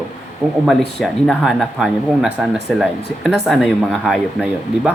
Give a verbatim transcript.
Kung umalis yan, hinahanap niya kung nasaan na sila. Nasaan na yung mga hayop na yun, di ba?